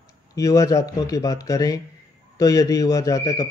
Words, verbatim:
युवा जातकों की बात करें तो यदि युवा जातक